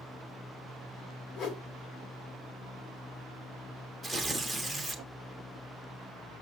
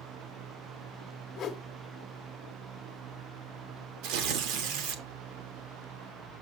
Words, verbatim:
(no speech)